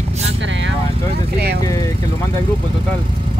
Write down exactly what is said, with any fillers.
No creo. Ah, entonces no decirle creo. Que, que lo manda el grupo en total.